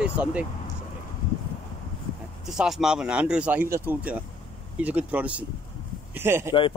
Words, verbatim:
Sunday. Just ask Marvin. Andrew, he was told you. He's a good Protestant.